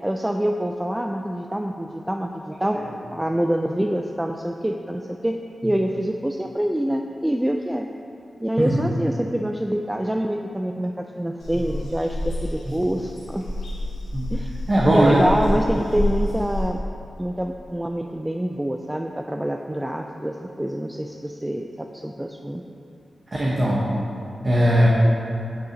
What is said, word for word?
Eu só via o povo falar, ah, marca digital, marca digital, marca digital, tá mudando vírgulas, tá não sei o quê, tá não sei o quê. E aí eu fiz o curso e aprendi, né? E vi o que é. E aí eu sou assim, eu sempre gosto de... Já me meto também com o mercado financeiro, já estudei o curso. É bom, é legal, né? Mas tem que ter muita, muita, uma mente bem boa, sabe? Para trabalhar com gráficos, essa coisa. Não sei se você sabe sobre o assunto. É, então, é...